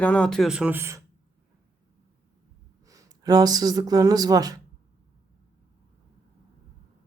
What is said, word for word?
plana atıyorsunuz. Rahatsızlıklarınız var.